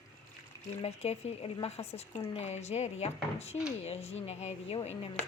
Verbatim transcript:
ديما الكافي الماء خاصها تكون جارية ماشي عجينة عادية وإنما